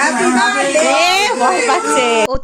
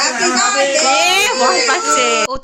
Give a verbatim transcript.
ভয় পাচ্ছে।